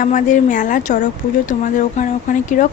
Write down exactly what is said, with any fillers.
আমাদের মেলা চড়ক পুজো তোমাদের ওখানে ওখানে কিরকম